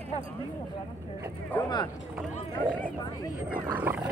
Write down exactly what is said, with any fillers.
Come on.